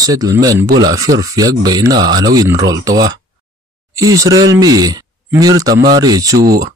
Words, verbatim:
settlement bula fir fiak beina alawin rol towa Israel mi mir tamari chu